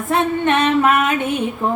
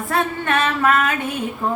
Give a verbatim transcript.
ಪ್ರಸನ್ನ ಮಾಡಿಕೊ